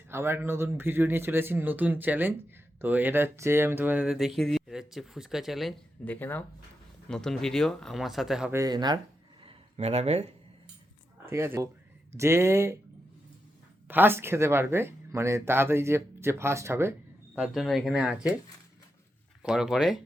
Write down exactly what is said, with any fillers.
আবার একটা নতুন ভিডিও নিয়ে চলে এসেছি, নতুন চ্যালেঞ্জ। তো এটা হচ্ছে আমি তোমাদের দেখিয়ে দিই, এটা হচ্ছে ফুচকা চ্যালেঞ্জ, দেখে নাও। নতুন ভিডিও আমার সাথে হবে এনার ম্যাডামের, ঠিক আছে। যে ফার্স্ট খেতে পারবে, মানে তাড়াতাড়ি যে যে ফার্স্ট হবে তার জন্য এখানে আছে করে করে